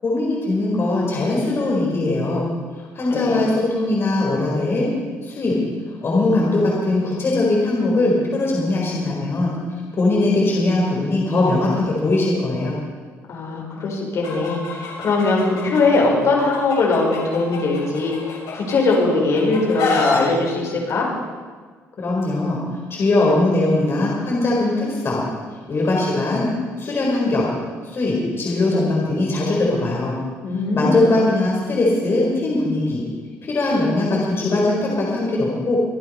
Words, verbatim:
고민이 드는 건 자연스러운 일이에요. 환자와의 소통이나 워라밸, 수입, 업무 강도 같은 구체적인 항목을 표로 정리하신다면 본인에게 중요한 부분이 더 명확하게 보이실 거예요. 아, 그럴 수 있겠네. 그러면 그 표에 어떤 항목을 넣으면 도움이 될지 구체적으로 예를 들어서 알려줄 수 있을까? 그럼요. 주요 업무 내용이나 환자분 특성, 일과 시간, 수련 환경, 수입, 진로 전망 등이 자주 들어가요. 음. 만족감이나 스트레스, 팀 분위기, 필요한 역량 같은 주관적 평가도 함께 넣고